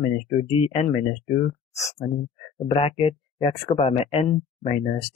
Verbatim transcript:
minus two d n minus two अनि bracket x को पावरमा n minus